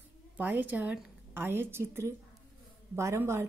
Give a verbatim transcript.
पाए चार्ट आयत चित्र बारंबार